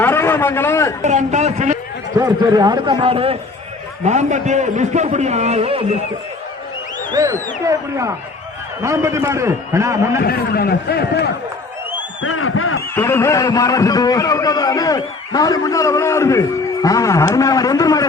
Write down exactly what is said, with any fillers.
சரி சரி அடுத்த மாடு மாம்பட்டி லிஸ்டர் குடியா குடியா மாம்பட்டி மாடு மாடு முன்னால விளையாடுது அருமையா எந்த மாடு